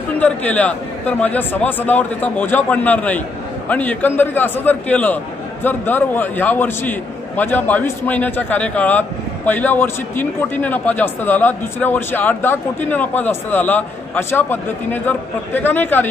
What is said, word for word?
जर केल्या तर माझ्या सभासदावर त्याचा बोजा पडणार नाही आणि एकंदरीत असं जर केलं जर दर ह्या वर्षी माझ्या बावीस महिन्याच्या कार्यकाळात पहिल्या वर्षी तीन कोटीने नफा जास्त झाला, दुसऱ्या वर्षी आठ दहा कोटीने नफा जास्त झाला, अशा पद्धतीने जर प्रत्येकाने कार्य